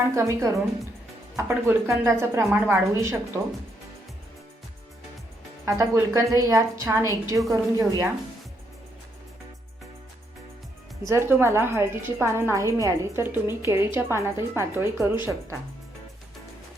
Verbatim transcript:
कमी करून आपण गुलकंदाचं प्रमाण वाढवू शकतो। आता गुलकंद यात छान एकजीव करून घेऊया। जर तुम्हाला हळदीची पानं नाही मिळाली तर तुम्ही केळीच्या पानातही पातोळी करू शकता।